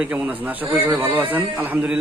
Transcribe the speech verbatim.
কেমন আছেন? আশা করি সবাই ভালো আছেন। আলহামদুলিল্লাহ।